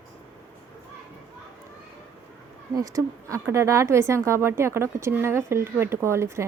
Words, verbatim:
Next అక్కడ dot వేసాం కాబట్టి అక్కడ ఒక చిన్నగా ఫిల్టర్ పెట్టుకోవాలి ఫ్రెండ్స్.